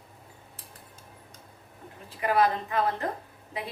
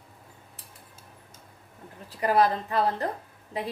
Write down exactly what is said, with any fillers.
ರುಚಿಕರವಾದಂತಹ ಒಂದು